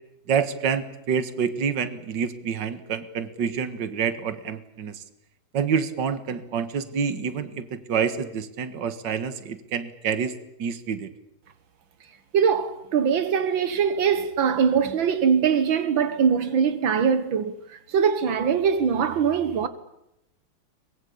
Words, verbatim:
That strength fades quickly when it leaves behind con- confusion, regret, or emptiness. When you respond con- consciously, even if the choice is distant or silence, it can carry peace with it. You know, today's generation is uh, emotionally intelligent but emotionally tired too. So the challenge is not knowing what